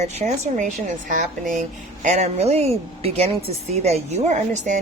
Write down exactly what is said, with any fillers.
A transformation is happening, and I'm really beginning to see that you are understanding